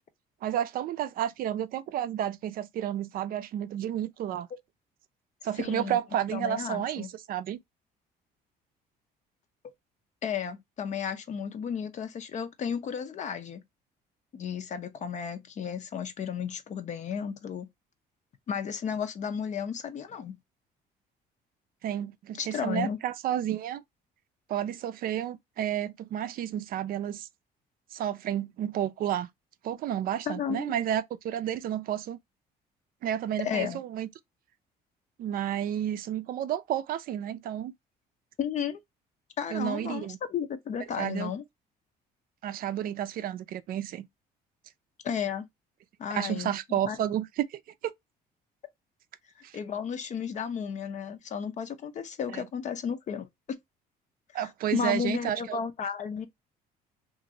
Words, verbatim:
Mas eu acho tão bonitas as pirâmides. Eu tenho curiosidade de conhecer as pirâmides, sabe? Eu acho muito bonito lá. Só fico meio Sim, preocupada em também relação a acho. isso, sabe? É, também acho muito bonito essas. Eu tenho curiosidade de saber como é que é- são as pirâmides por dentro. Mas esse negócio da mulher eu não sabia, não. Tem. Porque se a mulher Estranho. ficar sozinha, pode sofrer um, é, por machismo, sabe? Elas sofrem um pouco lá. Pouco não, bastante, né? Mas é a cultura deles, eu não posso. Eu também não É. conheço muito, mas isso me incomodou um pouco, assim, né? Então, Uhum. eu não Caramba, eu não iria. sabia desse Apesar detalhe, de eu não. achar bonita as pirâmides, eu queria conhecer. É. Acho um Ai, sarcófago. igual nos filmes da Múmia, né? Só não pode acontecer o que É. acontece no filme. Ah, Pois Uma é, gente, múmia acho que eu, revoltada.